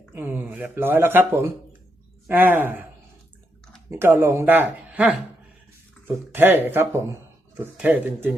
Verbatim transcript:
อืมเรียบร้อยแล้วครับผมอ่านี่ก็ลงได้ฮะสุดเท่ครับผมสุดเท่จริง